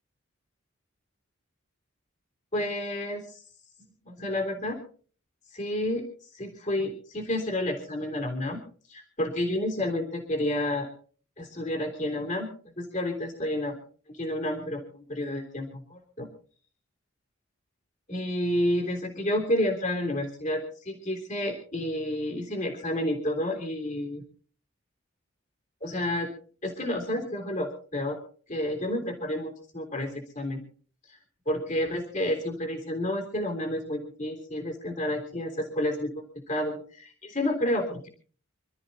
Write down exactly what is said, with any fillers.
Pues, o sea, la verdad, sí, sí fui, sí fui a hacer el examen a la UNAM, porque yo inicialmente quería estudiar aquí en la UNAM. Pues es que ahorita estoy en la, aquí en la UNAM, pero por un periodo de tiempo corto. Y desde que yo quería entrar a la universidad, sí quise y hice mi examen y todo. Y, o sea, es que lo, ¿sabes qué fue lo peor? Que yo me preparé muchísimo para ese examen. Porque ves que siempre dicen, no, es que la UNAM es muy difícil, es que entrar aquí a esa escuela es muy complicado. Y sí lo creo, porque